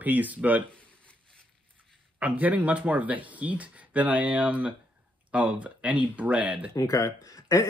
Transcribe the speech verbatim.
piece, but I'm getting much more of the heat than I am of any bread. Okay. And